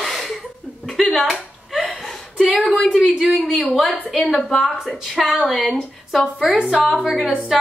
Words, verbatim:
Good enough. Today we're going to be doing the What's in the Box challenge. So first off, we're gonna start